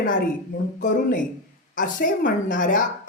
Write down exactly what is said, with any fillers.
येणारी म्हणून करू नये असे म्हणणाऱ्या